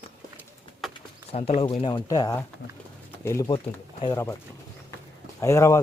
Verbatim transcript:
సంతలోకి పోయినామంటే వెళ్ళిపోతుంది హైదరాబాద్ హైదరాబాద్